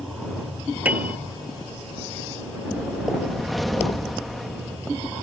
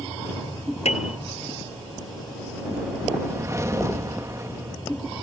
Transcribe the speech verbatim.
(no speech)